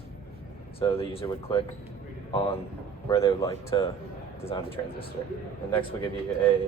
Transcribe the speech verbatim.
So the user would click on where they would like to design the transistor. And next we'll give you a